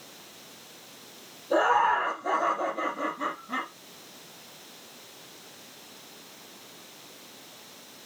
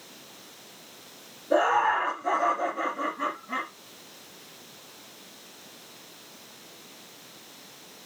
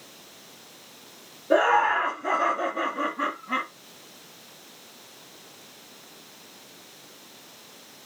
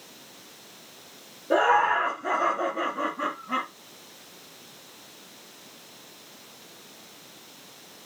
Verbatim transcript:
(no speech)